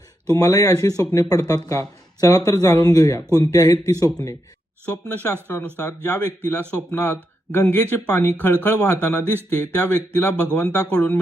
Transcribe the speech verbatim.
तुम्हालाही अशी स्वप्ने पडतात का? चला तर जाणून घेऊया कोणती आहेत ती स्वप्ने. स्वप्नशास्त्रानुसार ज्या व्यक्तीला स्वप्नात गंगेचे पाणी खळखळ वाहताना दिसते त्या व्यक्तीला भगवंताकडून